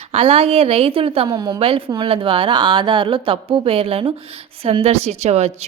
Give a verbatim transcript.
అలాగే రైతులు తమ మొబైల్ ఫోన్ల ద్వారా ఆధార్లో తప్పు పేర్లను సందర్శించవచ్చు.